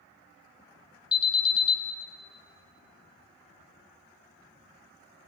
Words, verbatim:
(no speech)